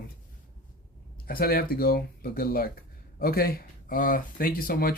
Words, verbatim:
I said I have to go, but good luck. Okay, uh, thank you so much.